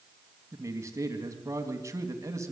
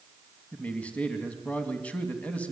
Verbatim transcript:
It may be stated as broadly true that Edison